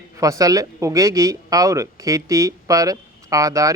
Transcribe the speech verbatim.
फसल उगेगी और खेती पर आधारित